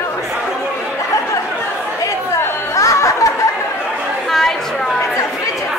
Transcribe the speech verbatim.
I tried. It's a fidget